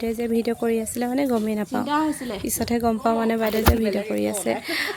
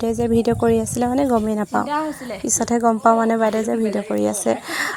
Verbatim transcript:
যে ভিডিঅ' কৰি আছিলে মানে গমেই নাপাওঁ পিছতহে গম পাওঁ মানে বাইদেউ যে ভিডিঅ' কৰি আছে